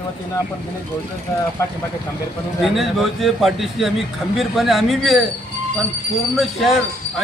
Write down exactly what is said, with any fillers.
आपण दिनेश भाऊच्या पाठीमागे खंबीरपणे दिनेश भाऊचे पाठीशी आम्ही खंबीरपणे आम्ही बी आहे, पण पूर्ण शहर